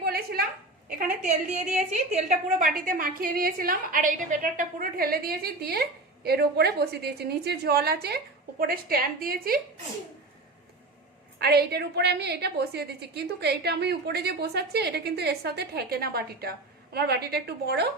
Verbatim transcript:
বলেছিলাম এখানে তেল দিয়ে দিয়েছি, তেলটা পুরো বাটিতে মাখিয়ে নিয়েছিলাম আর এইটা ব্যাটারটা পুরো ঢেলে দিয়েছি, দিয়ে এর উপরে বসিয়ে দিয়েছি। নিচে জল আছে, উপরে স্ট্যান্ড দিয়েছি আর এইটার উপরে আমি এটা বসিয়ে দিচ্ছি। কিন্তু এইটা আমি উপরে যে বসাচ্ছি এটা কিন্তু এর সাথে ঠেকে না বাটিটা, আমার বাটিটা একটু বড়।